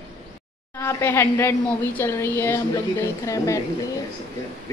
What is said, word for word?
यहाँ पे hundred movie चल रही है, हम लोग देख रहे हैं बैठ के।